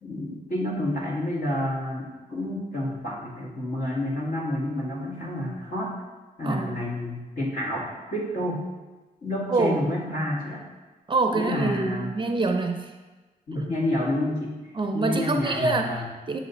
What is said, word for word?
Tuy nó tồn tại bây giờ cũng tầm khoảng mười mười lăm năm rồi, nhưng mà nó vẫn khá là hot. Đó là ngành tiền ảo, crypto, blockchain, web ba chị ạ. Ồ, cái này mình nghe nhiều này. Được nghe nhiều đúng không chị? Ồ, mà chị không nghĩ là chị